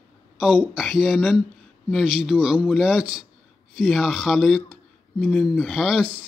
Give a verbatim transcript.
أو أحيانا نجد عملات فيها خليط من النحاس